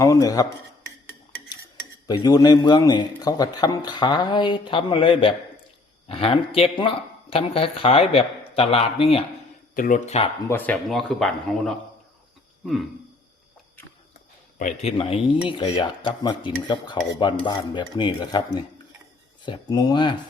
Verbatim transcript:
เอาเนี่ยครับไปอยู่ในเมืองนี่เขาก็ทำขายทำอะไรแบบอาหารเจ๊กเนาะทำขายขายแบบตลาดนี่เนี่ยแต่รสชาติมันบ่แซ่บนัวคือบ้านเฮาเนาะอืมไปที่ไหนก็อยากกลับมากินกับข้าวบ้านๆแบบนี้แหละครับนี่แซ่บนัว